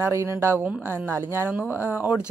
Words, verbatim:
അറിയുന്നുണ്ടാവും. എന്നാലും ഞാനൊന്ന് ഓടിച്ചു